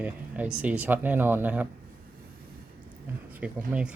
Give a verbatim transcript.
ไอซีช็อตแน่นอนนะครับฟิกไม่